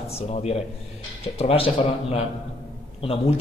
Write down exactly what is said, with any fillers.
no? Dire, cioè, trovarsi a fare una, una, una multa